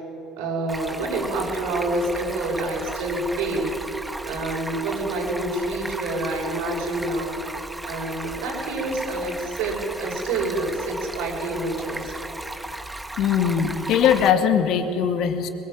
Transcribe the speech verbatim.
uh, in after hours mode, I'm still free. Um, what am I going to eat here? I imagine um, that feels uh, still, uh, still it's slightly emotional. Hmm. Failure doesn't break you, rest.